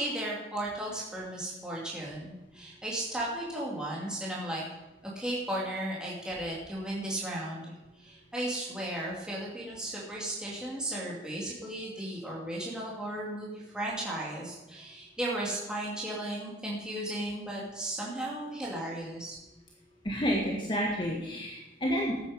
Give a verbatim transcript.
Hey there, portals for misfortune. I stab my toe once and I'm like, okay, corner, I get it, you win this round. I swear, Filipino superstitions are basically the original horror movie franchise. They were spine chilling, confusing, but somehow hilarious. Right, exactly. And then